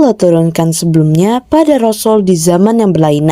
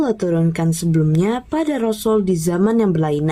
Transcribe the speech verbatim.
Allah turunkan sebelumnya pada Rasul di zaman yang berlainan.